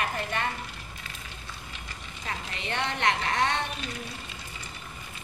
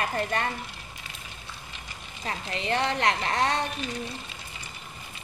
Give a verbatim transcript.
thời gian cảm thấy là đã